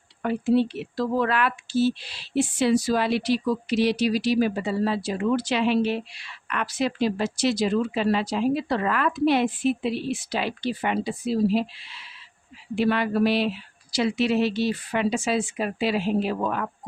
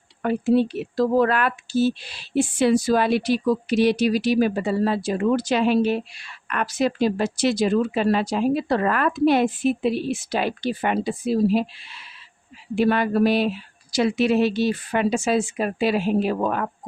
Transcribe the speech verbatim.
और इतनी तो वो रात की इस सेंसुअलिटी को क्रिएटिविटी में बदलना ज़रूर चाहेंगे, आपसे अपने बच्चे ज़रूर करना चाहेंगे। तो रात में ऐसी तरी इस टाइप की फैंटेसी उन्हें दिमाग में चलती रहेगी, फैंटेसाइज करते रहेंगे वो आपको।